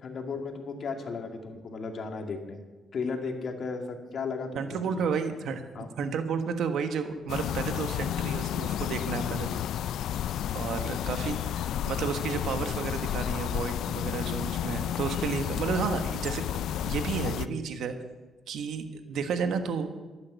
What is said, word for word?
Thunderbolt में तुमको क्या अच्छा लगा कि तुमको मतलब जाना है देखने? ट्रेलर देख क्या क्या क्या लगा? थंडरबोल्ट में वही थंडरबोल्ट में तो वही जो मतलब पहले तो सेंट्री उसको देखना है पहले, और काफ़ी मतलब उसकी जो पावर्स वगैरह दिखा रही है वॉइड वगैरह जो उसमें, तो उसके लिए मतलब हाँ जैसे ये भी है ये भी चीज़ है कि देखा जाए ना तो